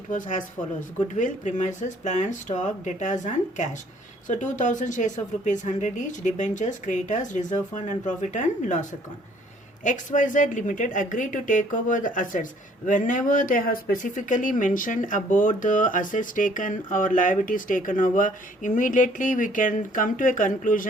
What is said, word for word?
It was as follows: goodwill, premises, plant, stock, debtors and cash. So two thousand shares of rupees one hundred each, debentures, creditors, reserve fund and profit and loss account. X Y Z Limited agreed to take over the assets. Whenever they have specifically mentioned about the assets taken or liabilities taken over, immediately we can come to a conclusion